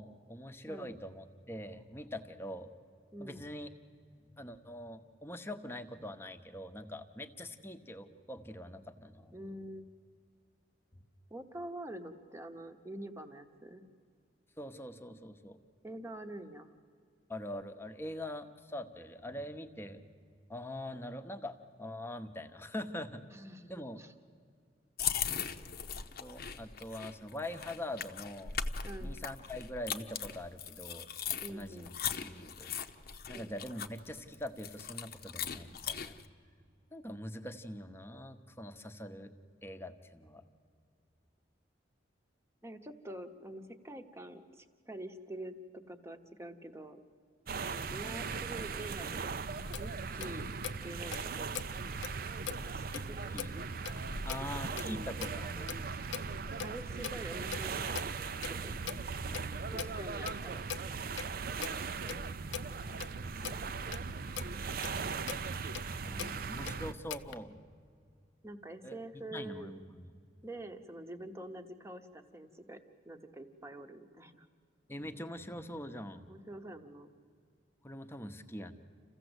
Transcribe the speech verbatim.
面白いと思って見たけど、うん、別にあの面白くないことはないけど、なんかめっちゃ好きっていうわけではなかったな。うん。ウォーターワールドってあのユニバのやつ？そうそうそうそうそう。映画あるんや。あるある。あれ映画スタートやで。あれ見て、ああ、なるほど。なんか、ああ、みたいな。でも、あとはそのバイオハザードもに、さんかいぐらい見たことあるけど、うん、同じ。なんかじゃあでもめっちゃ好きかっていうとそんなことでもないみたいな。なんか難しいよな、その刺さる映画っていうのは。なんかちょっとあの世界観しっかりしてるとかとは違うけど、今すごい映画が大きいっていうのがああ、聞いたことない。あれすごい面白い。面白そう。なんか エスエフ でその自分と同じ顔した戦士がなぜかいっぱいおるみたいな。え、めっちゃ面白そうじゃん。面白そうやもんな。これも多分好きやね。